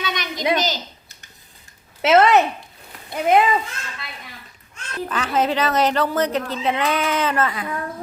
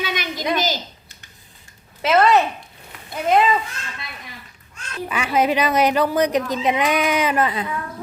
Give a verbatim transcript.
มานั่งกินดิเป้เว้ยเป้เป้อ่ะให้พี่น้องเลยลงมือกันกินกันแล้วเนาะ